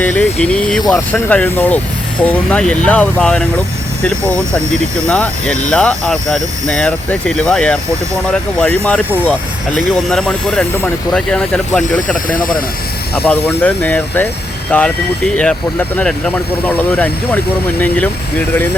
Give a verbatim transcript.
ഇനി ഈ വർഷം കഴിയുന്നോളും പോകുന്ന എല്ലാ വാഹനങ്ങളും ഇതിൽ പോകും സഞ്ചരിക്കുന്ന എല്ലാ ആൾക്കാരും നേരത്തെ ചെല്ലുക. എയർപോർട്ടിൽ പോകുന്നവരൊക്കെ വഴി മാറി പോവുക, അല്ലെങ്കിൽ ഒന്നര മണിക്കൂർ രണ്ട് മണിക്കൂറൊക്കെയാണ് ചില വണ്ടികൾ കിടക്കണേന്ന് പറയുന്നത്. അപ്പോൾ അതുകൊണ്ട് നേരത്തെ കാലത്ത് കൂട്ടി എയർപോർട്ടിൽ എത്തുന്ന രണ്ടര മണിക്കൂർ എന്നുള്ളത് ഒരു അഞ്ച് മണിക്കൂർ മുന്നെങ്കിലും വീടുകളിൽ നിന്ന്